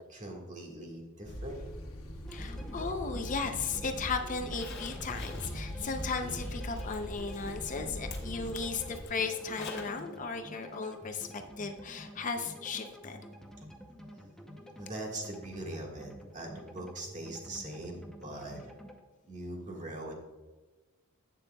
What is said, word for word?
completely different? Oh, yes, it happened a few times. Sometimes you pick up on a nonsense you miss the first time around, or your own perspective has shifted. That's the beauty of it. Uh, the book stays the same, but you grow